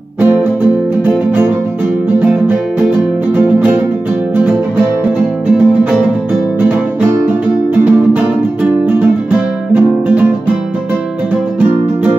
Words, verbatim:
(no speech)